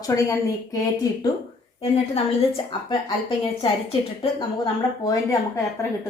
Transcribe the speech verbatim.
കുറച്ചുകൂടി ഇങ്ങനെ കയറ്റിയിട്ടു. എന്നിട്ട് നമ്മളിത് അപ്പം അല്പം ഇങ്ങനെ ചരിച്ചിട്ടിട്ട് നമുക്ക് നമ്മുടെ പോയിന്റ് നമുക്ക് എത്ര കിട്ടും